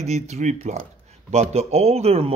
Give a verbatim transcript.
D three plug. But the older